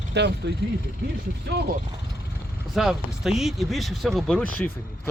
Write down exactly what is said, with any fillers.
там стоїть більше всього, завжди стоїть і більше всього беруть шиферні.